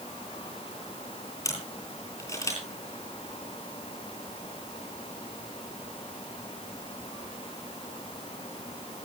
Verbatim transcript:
(no speech)